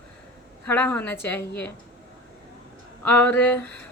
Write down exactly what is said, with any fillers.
खड़ा होना चाहिए। और